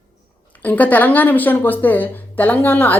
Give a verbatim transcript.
ఇంకా తెలంగాణ విషయానికి వస్తే తెలంగాణలో